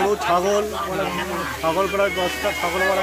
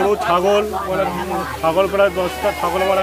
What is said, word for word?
ছাগল মানে ছাগল প্রায় দশটা ছাগল মারা